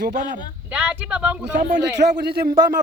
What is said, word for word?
Zobana. Ndati babangu no. Usamboni track nditi mbama